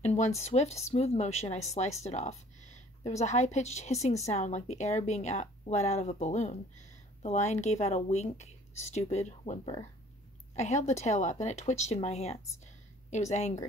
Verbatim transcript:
In one swift, smooth motion I sliced it off. There was a high-pitched hissing sound like the air being out, let out of a balloon. The lion gave out a weak, stupid whimper. I held the tail up, and it twitched in my hands. It was angry.